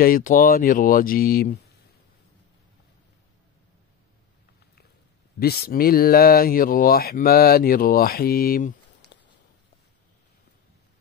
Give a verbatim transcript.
الشيطان الرجيم بسم الله الرحمن الرحيم